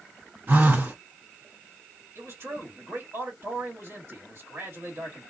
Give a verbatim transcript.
It was true. The great auditorium was empty and was gradually darkening.